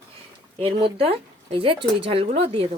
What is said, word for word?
এর মধ্যে এই যে চুই ঝালগুলো দিয়ে দেবো।